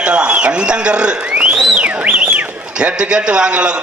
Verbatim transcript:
கண்டங்கர் கேட்டு கேட்டு வாங்கல